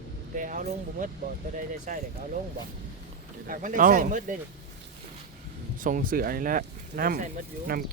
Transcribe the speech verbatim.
แต่เอาลงบ่หมดบ่ตัวใดได้ใช้เดี๋ยวเอาลงบ่หากมันได้ใช้หมดได้ส่งเสือนี่แหละน้ำน้ำ